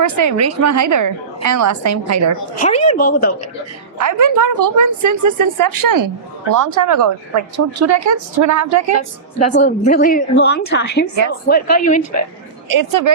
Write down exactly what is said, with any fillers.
First name Reshma Haider and last name Haider. How are you involved with Open? I've been part of Open since its inception. A long time ago, like two two decades, two and a half decades. That's, that's a really long time. So yes. What got you into it? It's a very